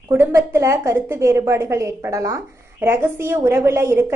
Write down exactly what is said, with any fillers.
குடும்பத்துல கருத்து வேறுபாடுகள் ஏற்படலாம். ரகசிய உறவுல இருக்கிற